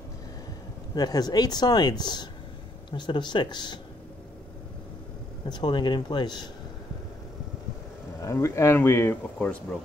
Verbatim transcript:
that has eight sides instead of six. That's holding it in place. And we, and we of course broke